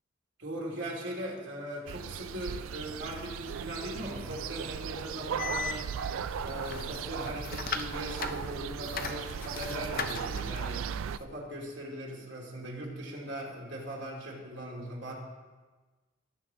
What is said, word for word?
Doğru, yani şeyde e, çok sıkı e, takip edici falan değil mi? Sosyal medyada zaman zaman e, sosyal hareketli sokak gösterileri sırasında yurt dışında defalarca kullanıldı.